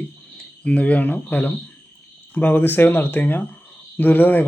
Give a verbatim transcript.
എന്നിവയാണ് ഫലം. ഭഗവതി സേവ നടത്തി കഴിഞ്ഞാൽ ദുരിത